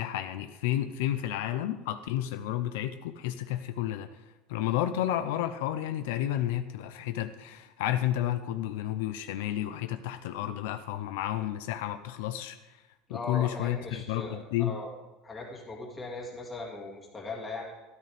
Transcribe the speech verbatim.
يعني فين فين في العالم حاطين السيرفرات بتاعتكم بحيث تكفي كل ده. فلما دورت ورا ورا الحوار يعني تقريبا ان هي بتبقى في حتت، عارف انت بقى القطب الجنوبي والشمالي وحتت تحت الارض بقى، فهم معاهم مساحه ما بتخلصش وكل اه، شويه حاجات مش سيرفرات بتزيد. اه حاجات مش موجود فيها ناس مثلا ومستغلة يعني.